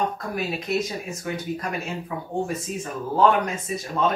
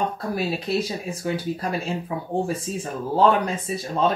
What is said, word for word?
of communication is going to be coming in from overseas. A lot of message, a lot of